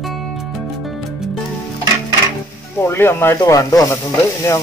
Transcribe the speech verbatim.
ഉള്ളി നന്നായിട്ട് വഴണ്ട് വന്നിട്ടുണ്ട്. ഇനി